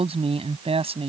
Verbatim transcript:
holds me and fascinates